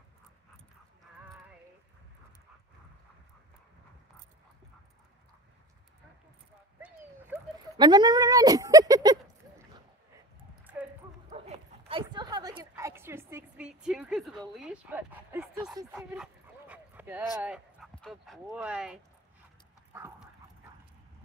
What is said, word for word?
Run, run, run, run, run! I still have like an extra six feet too because of the leash, but I still see it. Good. Good boy.